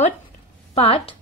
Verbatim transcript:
Third part